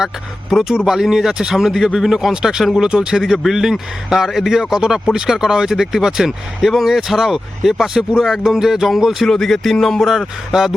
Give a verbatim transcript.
প্রচুর বালি নিয়ে যাচ্ছে, সামনের দিকে বিভিন্ন কনস্ট্রাকশনগুলো চলছে, এদিকে বিল্ডিং আর এদিকে কতটা পরিষ্কার করা হয়েছে দেখতে পাচ্ছেন। এবং এছাড়াও এ পাশে পুরো একদম যে জঙ্গল ছিল, ওদিকে তিন নম্বর আর